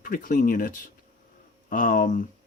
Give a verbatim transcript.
pretty clean units. Um,